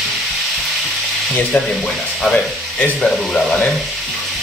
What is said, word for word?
Y están bien buenas. A ver, es verdura, ¿vale?